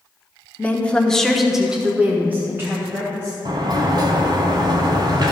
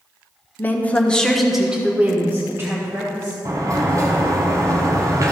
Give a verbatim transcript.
Men flung certainty to the winds in transference.